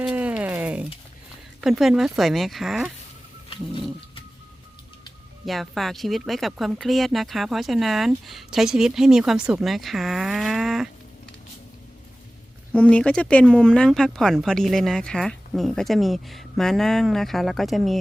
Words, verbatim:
เพื่อนๆว่าสวยไหมคะนี่อย่าฝากชีวิตไว้กับความเครียดนะคะเพราะฉะนั้นใช้ชีวิตให้มีความสุขนะคะมุมนี้ก็จะเป็นมุมนั่งพักผ่อนพอดีเลยนะคะนี่ก็จะมีม้านั่งนะคะแล้วก็จะมี